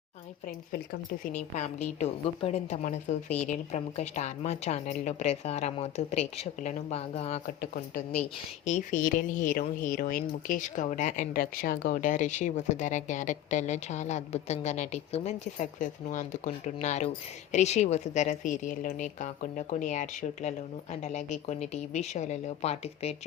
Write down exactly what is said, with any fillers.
Hi friends, welcome to cine family two. Guppedantha మనసు serial ప్రముఖ star మా ఛానల్లో ప్రసారమవుతూ ప్రేక్షకులను బాగా ఆకట్టుకుంటుంది. ఈ serial hero heroine Mukesh Gowda and రక్షా గౌడ, రిషి వసుధర క్యారెక్టర్లో చాలా అద్భుతంగా నటిస్తూ మంచి సక్సెస్ను అందుకుంటున్నారు. రిషి వసుధర సీరియల్లోనే కాకుండా కొన్ని యాడ్ షూట్లలోనూ అండ్ అలాగే కొన్ని టీవీ షోలలో పార్టిసిపేట్